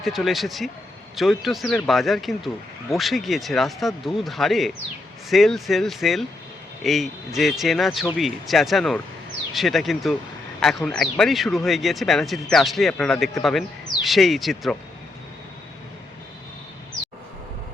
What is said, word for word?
চলে এসেছি। চৈত্র সেলের বাজার কিন্তু বসে গিয়েছে, রাস্তার দুধারে সেল সেল সেল। এই যে চেনা ছবি চেঁচানোর সেটা কিন্তু এখন একবারই শুরু হয়ে গিয়েছে। ব্যানার্জিতে আসলেই আপনারা দেখতে পাবেন সেই চিত্র।